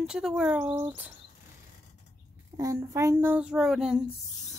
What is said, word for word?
into the world and find those rodents.